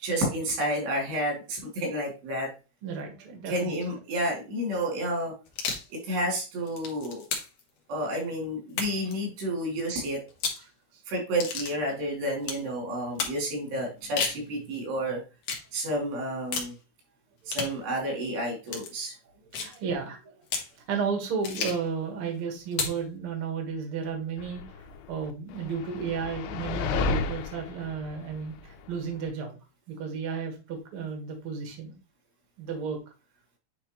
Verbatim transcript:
just inside our head, something like that. Right, right, Can you, definitely. yeah, you know, uh, it has to, uh, I mean, we need to use it frequently rather than, you know, um, using the ChatGPT or some, um, some other A I tools. Yeah, and also uh, I guess you heard uh, nowadays there are many uh, due to A I, many peoples are uh, I mean losing their job because A I have took uh, the position, the work.